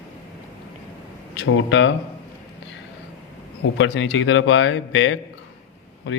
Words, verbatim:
छोटा ऊपर से नीचे की तरफ आए बैक